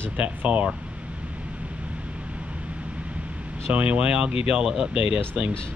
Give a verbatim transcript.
Isn't that far. So anyway, I'll give y'all an update as things